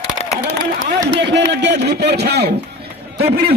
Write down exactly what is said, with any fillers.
अगर हम आज देखने लग गए धूप और छाव तो फिर